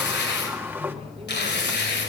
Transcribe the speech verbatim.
(no speech)